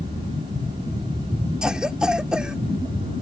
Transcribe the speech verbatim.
(no speech)